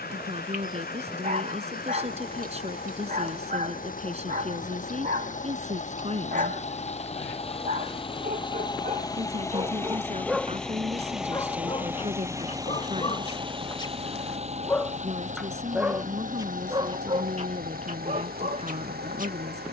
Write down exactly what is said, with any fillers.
to cover basically is sufficient to cut short the disease so that the patient feels easy and sleeps quietly. Anti-contagions are often suggested for further clinical trials. More T C, more hormones lead to the mammary recombinant to call out the organism.